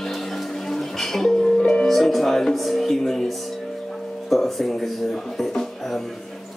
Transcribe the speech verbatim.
Sometimes humans' butterfingers are a bit um,